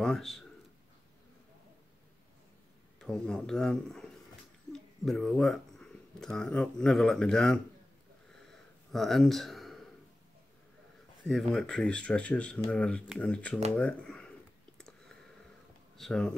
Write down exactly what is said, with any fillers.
Nice. Pulp knot down. Bit of a wet. Tighten up. Never let me down. That end. Even with pre-stretchers, I never had any trouble with it. So